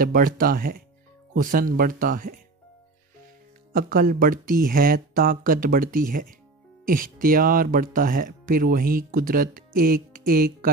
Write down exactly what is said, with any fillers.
बढ़ता है, हुस्न बढ़ता है। अकल बढ़ती है, ताकत बढ़ती है, इख्तियार बढ़ता है, फिर वही कुदरत एक एक कर